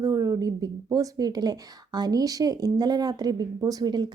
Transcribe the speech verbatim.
അതോടുകൂടി big boss വീട്ടിലെ അനീഷ് ഇന്നലെ രാത്രി ബിഗ് ബോസ് വീട്ടിൽ